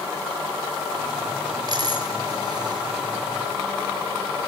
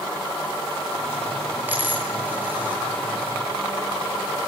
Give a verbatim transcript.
(no speech)